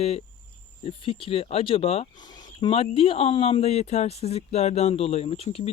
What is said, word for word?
fikri acaba maddi anlamda yetersizliklerden dolayı mı? Çünkü